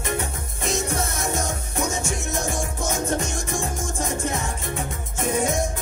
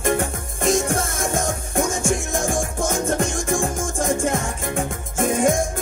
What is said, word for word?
(no speech)